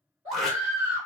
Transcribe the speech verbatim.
(no speech)